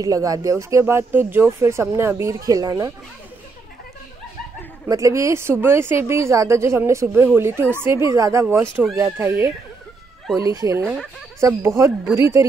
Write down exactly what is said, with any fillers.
लगा दिया। उसके बाद तो जो फिर सबने अबीर खेला ना, मतलब ये सुबह से भी ज़्यादा, जो हमने सुबह होली थी उससे भी ज़्यादा वर्स्ट हो गया था ये होली खेलना। सब बहुत बुरी तरीके